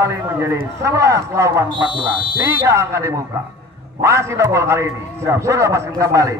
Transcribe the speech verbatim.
menjadi sebelas lawan empat belas. Tiga angka dibuka. Masih double kali ini. Siap, sudah masih kembali.